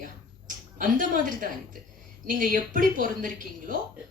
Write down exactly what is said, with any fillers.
அந்த மாதிரி தான் இது. நீங்க எப்படி பிறந்திருக்கீங்களோ